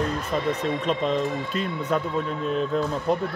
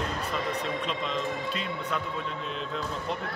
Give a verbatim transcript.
Sada se uklapa u tim, zadovoljan je veoma pobedom.